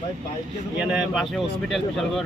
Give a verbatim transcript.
ইয়ানে পাশে হসপিটাল বিশালগড়